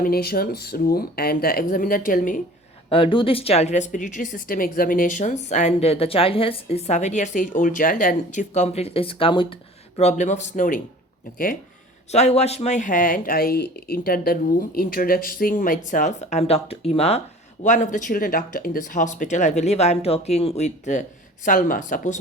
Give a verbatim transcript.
examinations room, and the examiner tell me, uh, do this child respiratory system examinations, and uh, the child has is seven years age old child, and chief complaint is come with problem of snoring. Okay, so I wash my hand, I entered the room, introducing myself. I'm Doctor Ima, one of the children doctor in this hospital. I believe I'm talking with uh, Salma. Suppose